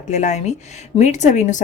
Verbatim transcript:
घातलेला आहे मी. मीठ चवीनुसार